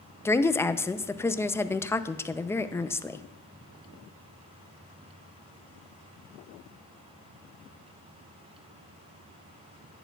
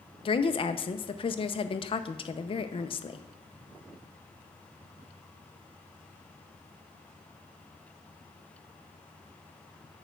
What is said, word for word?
During his absence, the prisoners had been talking together very earnestly.